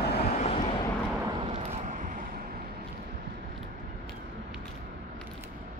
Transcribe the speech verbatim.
(no speech)